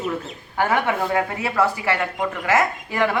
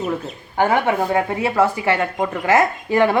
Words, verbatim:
உங்களுக்கு. அதனால் பாருங்கள் பெரிய பிளாஸ்டிக் காயில் போட்டிருக்கிறேன். இதில் நம்ம